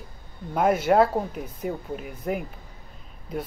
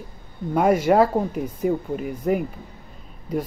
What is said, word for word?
Mas já aconteceu, por exemplo, de eu